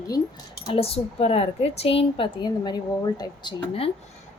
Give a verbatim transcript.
நல்லா சூப்பராக இருக்குது. செயின் பார்த்தீங்கன்னா இந்த மாதிரி ஓவல் டைப் செயின்.